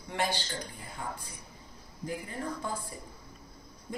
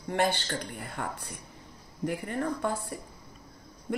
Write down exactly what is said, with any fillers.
Mash कर लिया है हाथ से, देख रहे हैं ना आप पास से।